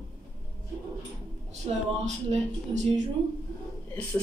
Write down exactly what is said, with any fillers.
Slow arse lift as usual. It's the